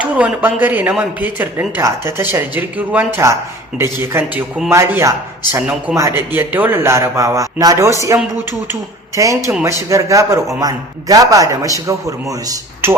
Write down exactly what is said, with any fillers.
tura wani bangare na man fetur ɗinta ta tashar jirgin ruwanta da ke kan tekun Maliya. Sannan kuma haɗaɗɗiyar daular Larabawa na da wasu 'yan bututu ta yankin mashigar gabar Oman, gaba da mashigar Hormuz. To